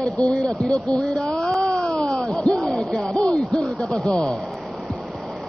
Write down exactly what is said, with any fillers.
Cubera, tiró Cubera. Cerca, muy cerca pasó.